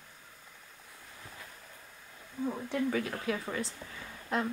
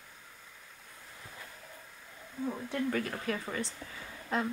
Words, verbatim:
Oh, it didn't bring it up here for us. Um,